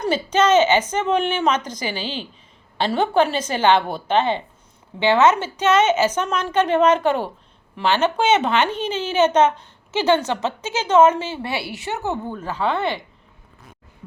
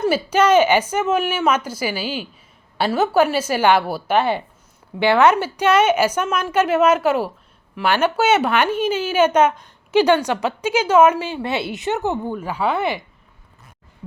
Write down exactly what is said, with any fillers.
मिथ्या है ऐसे बोलने मात्र से नहीं, अनुभव करने से लाभ होता है। व्यवहार मिथ्या है ऐसा मानकर व्यवहार करो। मानव को यह भान ही नहीं रहता कि धन संपत्ति के दौड़ में वह ईश्वर को भूल रहा है।